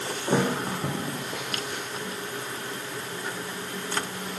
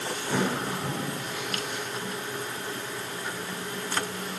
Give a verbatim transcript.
(no speech)